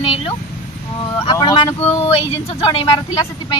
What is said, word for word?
नेलु आपण मानकु ए जिंस जणैबार थिला सेति